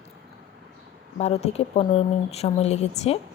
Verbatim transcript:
বারো থেকে পনেরো মিনিট সময় লেগেছে।